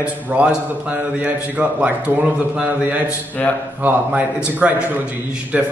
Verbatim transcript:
Rise of the Planet of the Apes, you got like Dawn of the Planet of the Apes. Yeah. Oh mate, it's a great trilogy. You should definitely